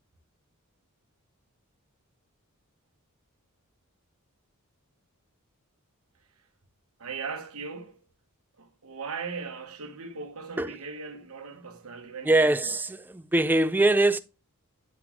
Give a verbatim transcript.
I ask you, why uh, should we focus on behavior, not on personality? When you say that, Yes, behavior is